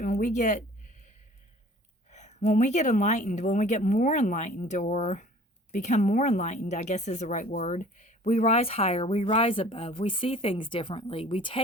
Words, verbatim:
when we get, when we get enlightened, when we get more enlightened, or become more enlightened, I guess is the right word, we rise higher, we rise above, we see things differently, we take